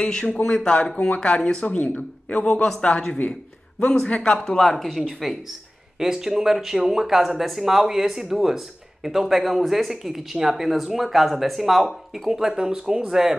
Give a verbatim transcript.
Deixe um comentário com uma carinha sorrindo. Eu vou gostar de ver. Vamos recapitular o que a gente fez. Este número tinha uma casa decimal e esse duas. Então pegamos esse aqui que tinha apenas uma casa decimal e completamos com um zero.